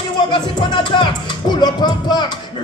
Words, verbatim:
You want to see an attack. Pull up and pack.